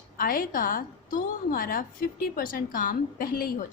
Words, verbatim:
आएगा तो हमारा फिफ्टी परसेंट काम पहले ही हो